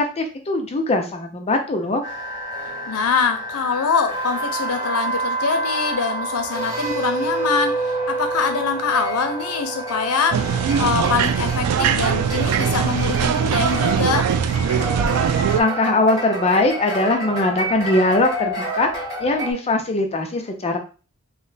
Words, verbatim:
Aktif itu juga sangat membantu loh. Nah, kalau konflik sudah terlanjur terjadi dan suasana tim kurang nyaman, apakah ada langkah awal nih supaya eh, paling efektif dan tim bisa memulihkan dan juga Langkah awal terbaik adalah mengadakan dialog terbuka yang difasilitasi secara